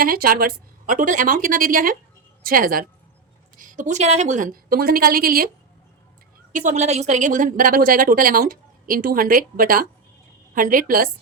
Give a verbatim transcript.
है चार वर्ष और टोटल अमाउंट कितना दे दिया है छह हजार। तो पूछ क्या रहा है मूलधन, तो मूलधन निकालने के लिए किस फॉर्मूला का यूज करेंगे, मूलधन बराबर हो जाएगा total amount in two hundred बटा हंड्रेड प्लस